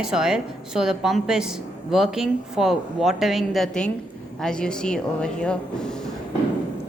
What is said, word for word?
soil. So the pump is working for watering the thing, as you see over here.